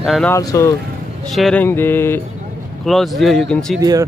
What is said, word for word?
and also sharing the clothes there. You can see there